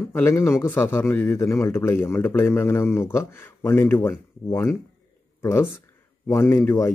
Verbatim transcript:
അല്ലെങ്കിൽ നമുക്ക് സാധാരണ രീതിയിൽ തന്നെ മൾട്ടിപ്ലൈ ചെയ്യാം. മൾട്ടിപ്ലൈ ചെയ്യുമ്പോൾ എങ്ങനെയാണെന്ന് നോക്കുക. One into one one plus one into I